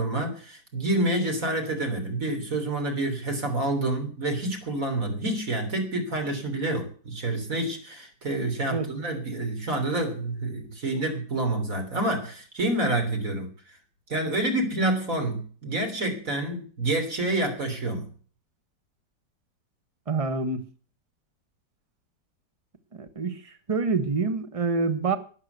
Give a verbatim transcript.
girmeye cesaret edemedim. Bir sözüm ona bir hesap aldım ve hiç kullanmadım. Hiç yani tek bir paylaşım bile yok. İçerisinde hiç te, şey yaptığımda şu anda da şeyinde bulamam zaten. Ama şeyi merak ediyorum. Yani öyle bir platform gerçekten gerçeğe yaklaşıyor mu? Um, şöyle diyeyim. E, bak